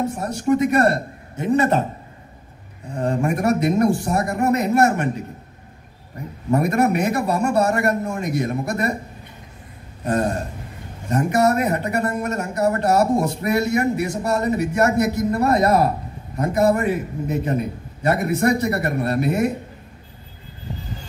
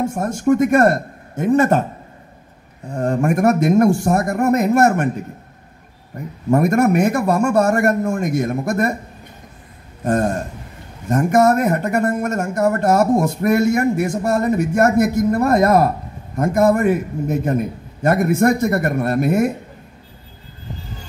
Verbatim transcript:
සංස්කෘතික එන්නත මම හිතනවා දෙන්න උත්සාහ කරනවා මේ එන්වයරන්මන්ට් එකේ. මම හිතනවා මේක වම බාර ගන්න ඕනේ කියලා. මොකද ලංකාවේ හැට ගණන් වල ලංකාවට ආපු ඕස්ට්‍රේලියන් දේශපාලන විද්‍යාඥයෙක් ඉන්නවා. එයා ලංකාවේ ඒ කියන්නේ එයාගේ රිසර්ච් එක කරනවා. මෙහි